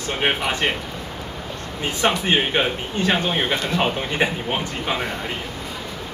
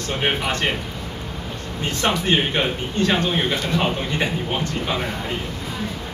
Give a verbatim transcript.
时候就会发现，你上次有一个你印象中有一个很好的东西，但你忘记放在哪里了。